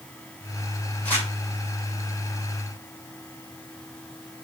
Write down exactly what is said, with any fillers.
(no speech)